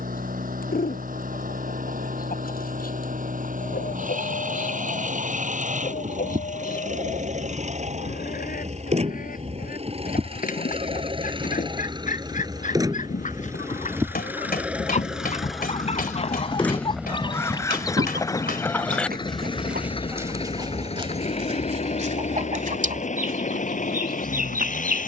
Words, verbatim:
(no speech)